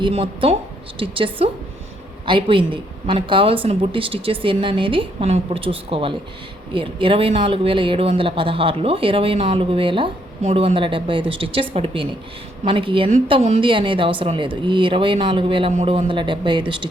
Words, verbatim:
ఈ మొత్తం స్టిచ్చెస్ అయిపోయింది. మనకు కావాల్సిన బుట్టి స్టిచ్చెస్ ఎన్ని అనేది మనం ఇప్పుడు చూసుకోవాలి. ఇరవై నాలుగు వేల ఏడు వందల పదహారులో ఇరవై నాలుగు వేల మూడు వందల డెబ్బై ఐదు స్టిచ్చెస్ పడిపోయినాయి. మనకి ఎంత ఉంది అనేది అవసరం లేదు. ఈ ఇరవై నాలుగు వేల మూడు వందల డెబ్బై ఐదు స్టిచ్